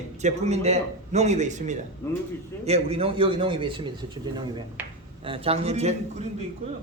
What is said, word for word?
제품인데 농협에 있습니다. 농협이 있어요? 예, 우리 농 여기 농협에 있습니다. 서초지 농협에. 작년 제 그림도 있고요.